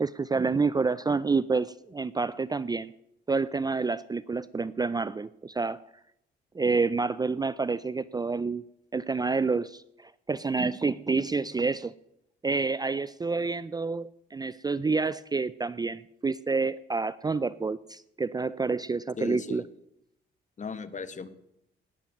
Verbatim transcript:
especial en mi corazón, y pues en parte también todo el tema de las películas, por ejemplo, de Marvel. O sea, eh, Marvel me parece que todo el, el tema de los personajes ficticios y eso. Eh, ahí estuve viendo en estos días que también fuiste a Thunderbolts. ¿Qué te pareció esa película? Sí, sí. No, me pareció